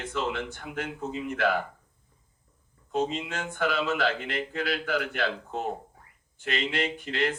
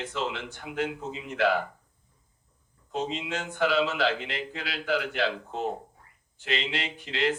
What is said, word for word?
에서 오는 참된 복입니다. 복 있는 사람은 악인의 꾀를 따르지 않고 죄인의 길에